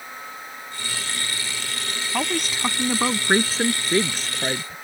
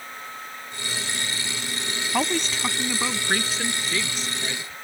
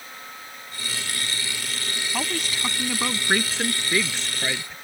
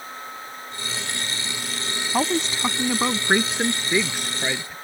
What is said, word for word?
Always talking about grapes and figs, cried